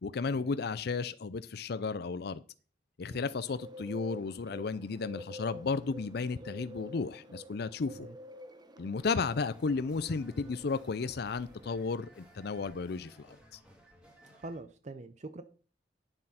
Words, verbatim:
وكمان وجود أعشاش أو بيض في الشجر أو الأرض. اختلاف أصوات الطيور وظهور ألوان جديدة من الحشرات برضه بيبين التغيير بوضوح، الناس كلها تشوفه. المتابعة بقى كل موسم بتدي صورة كويسة عن تطور التنوع البيولوجي في الأرض. خلاص تمام، شكرا.